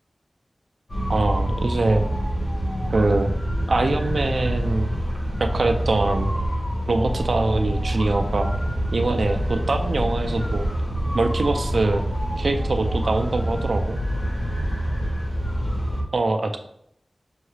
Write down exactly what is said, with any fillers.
어, 이제 그 아이언맨 역할했던 로버트 다우니 주니어가 이번에 또 다른 영화에서도 멀티버스 캐릭터로 또 나온다고 하더라고. 어, 아,